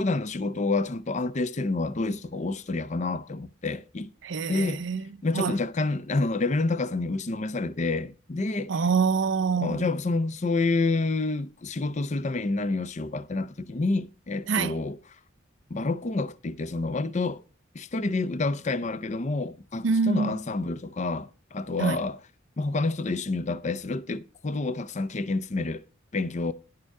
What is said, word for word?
普段の仕事がちゃんと安定しているのはドイツとかオーストリアかなって思って行っへて、え、ちょっとはい。若干あのレベルの高さに打ちのめされて、で、あじゃああ、その、そういう仕事をするために何をしようかってなった時に、えっはい。と、バロック音楽って言って、その割と一人で歌う機会もあるけども、楽う器とのアンん。サンブルとか、あとはい。は、まあ、他の人と一緒に歌ったりするっていうことをたくさん経験積める勉強